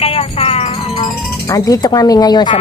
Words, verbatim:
Kaya sa ano? Andito kami ngayon sa